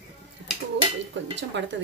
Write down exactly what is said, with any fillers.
ఉప్పు కొంచెం పడుతుంది